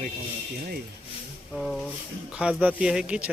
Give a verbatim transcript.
और खास बात यह है कि